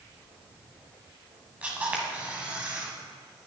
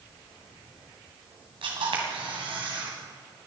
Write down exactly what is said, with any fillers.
(no speech)